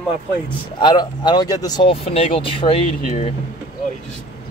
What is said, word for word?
My plates. I don't I don't get this whole finagle trade here. Oh, you just